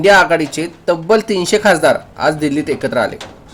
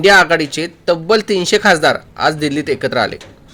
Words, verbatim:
India आघाडीचे तब्बल तीनशे खासदार आज दिल्लीत एकत्र आले.